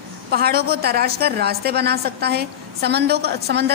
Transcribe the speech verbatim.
पहाड़ों को तराश कर रास्ते बना सकता है, समंदरों का समंदर